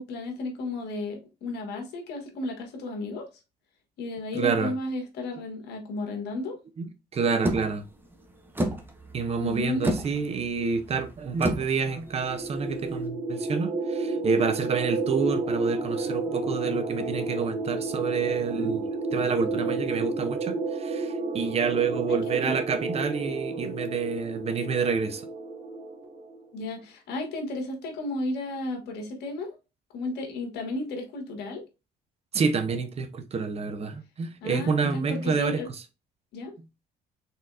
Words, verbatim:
¿Planeas tener como de una base que va a ser como la casa de tus amigos? Y desde ahí después Claro, vas a estar arren- ah, como arrendando. claro, claro. Irnos moviendo Mm, así y estar un par de días en cada zona que te con- menciono, eh, para hacer también el tour, para poder conocer un poco de lo que me tienen que comentar sobre el tema de la cultura maya, que me gusta mucho, y ya luego Ay, qué volver a la bacán. capital y irme de, venirme de regreso. Ya. Ay, ¿te interesaste como ir a por ese tema? Como inte- y también interés cultural. Sí, también interés cultural, la verdad. Es Ah, una bacán, porque mezcla de sí, varias eh, cosas. ¿ya?